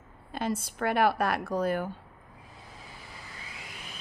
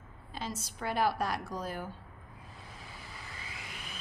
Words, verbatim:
and spread out that glue.